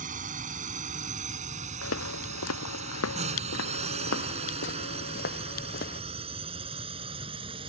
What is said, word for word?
(no speech)